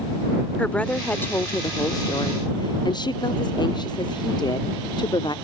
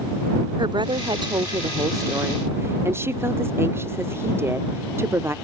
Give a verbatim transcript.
Her brother had told her the whole story, and she felt as anxious as he did to provide